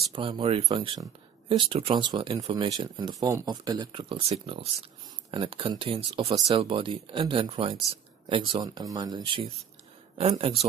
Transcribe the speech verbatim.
Its primary function is to transfer information in the form of electrical signals, and it contains of a cell body and dendrites, axon and myelin sheath. An axon